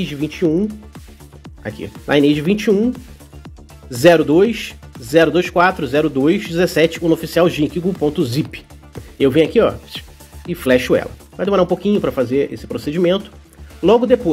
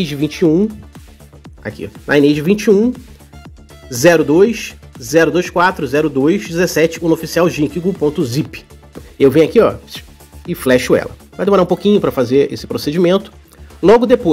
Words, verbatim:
vinte e um, aqui, Lineage vinte e um, zero dois, zero dois quatro, zero dois, dezessete, unoficial Jinkigo.zip. Eu venho aqui, ó, e flasho ela. Vai demorar um pouquinho para fazer esse procedimento. Logo depois,